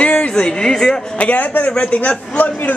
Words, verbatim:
Seriously, did you see that? I got up at the red thing that flung me to